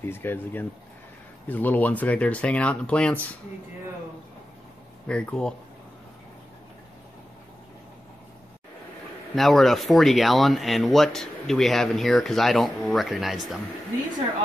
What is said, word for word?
These guys again. These little ones look like they're just hanging out in the plants. They do. Very cool. Now we're at a forty gallon, and what do we have in here? Because I don't recognize them. These are